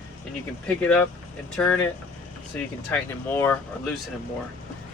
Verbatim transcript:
and you can pick it up and turn it so you can tighten it more or loosen it more.